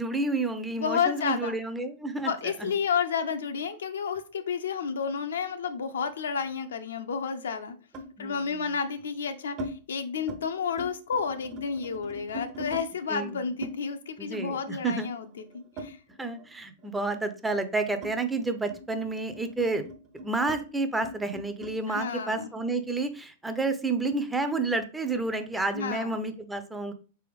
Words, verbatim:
जुड़ी हुई होंगी, बहुत इमोशंस भी ज़्यादा। जुड़े होंगे। ब अच्छा। इसलिए और ज़्यादा जुड़ी हैं क्योंकि उसके पीछे हम दोनों ने मतलब बहुत लड़ाइयाँ करी हैं, बहुत ज़्यादा। फिर मम्मी हुँ, मनाती थी कि अच्छा एक दिन तुम ओढ़ो उसको और एक दिन ये ओढ़ेगा, तो ऐसी जी, बात बनती थी, उसके पीछे जी। बहुत लड़ाइयाँ होती थी। बहुत अच्छा लगता है, कहते हैं ना कि जो बचपन में एक माँ के पास रहने के लिए, माँ के पास हाँ, सोने के लिए अगर सिबलिंग है वो लड़ते ज़रूर हैं कि आज मैं हाँ, मम्मी के पास सोऊँ,